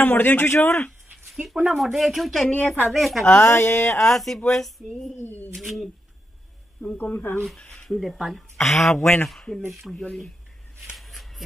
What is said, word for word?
¿Mordió un chucho ahora? Sí, una mordida de chucha ni esa vez. Ah, ya, ya, ah, sí, pues. Sí, un, un, un de palo. Ah, bueno. Y me puyó.